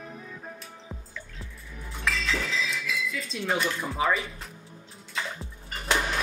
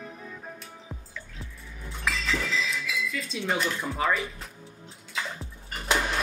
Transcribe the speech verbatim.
fifteen mils of Campari.